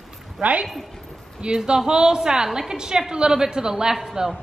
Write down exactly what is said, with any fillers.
right? Use the whole side. Lick and shift a little bit to the left though.